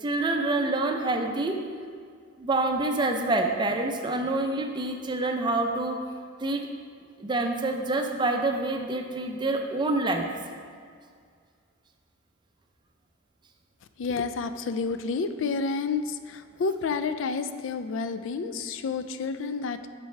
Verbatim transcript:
Children learn healthy boundaries as well. Parents unknowingly teach children how to treat themselves just by the way they treat their own lives. Yes, absolutely. Parents who prioritize their well being show children that